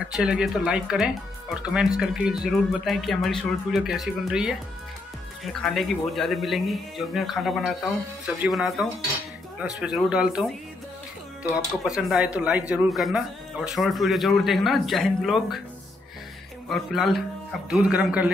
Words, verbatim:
अच्छे लगे तो लाइक करें और कमेंट्स करके ज़रूर बताएं कि हमारी शॉर्ट वीडियो कैसी बन रही है। इसमें खाने की बहुत ज़्यादा मिलेंगी, जो मैं खाना बनाता हूँ, सब्ज़ी बनाता हूँ, मैं उस पर ज़रूर डालता हूँ। तो आपको पसंद आए तो लाइक ज़रूर करना और शॉर्ट वीडियो ज़रूर देखना। जय हिंद ब्लॉग। और फिलहाल अब दूध गर्म कर ले।